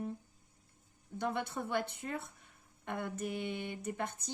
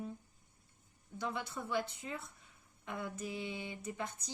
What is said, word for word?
dans votre voiture euh, des, des parties